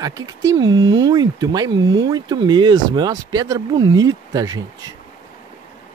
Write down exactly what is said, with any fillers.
Aqui que tem muito, mas muito mesmo. É umas pedras bonitas, gente.